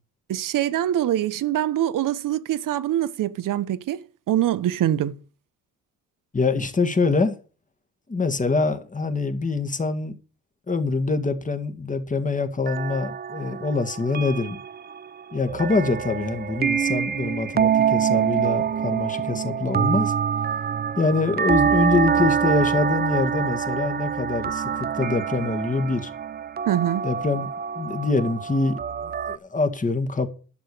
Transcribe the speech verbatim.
Şeyden dolayı şimdi ben bu olasılık hesabını nasıl yapacağım peki? Onu düşündüm. Ya işte şöyle, mesela hani bir insan ömründe deprem depreme yakalanma e, olasılığı nedir? Ya kabaca tabii, hani bunu insan böyle matematik hesabıyla, karmaşık hesapla olmaz. Yani öz- öncelikle işte yaşadığın yerde mesela ne kadar sıklıkta deprem oluyor? Bir, Hı hı. deprem diyelim ki, atıyorum,